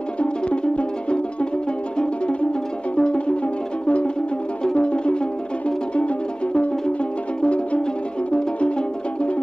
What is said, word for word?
(no speech)